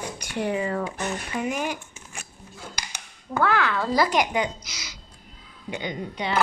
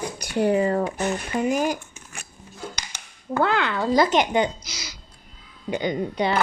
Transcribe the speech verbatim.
to open it. Wow, look at the the, the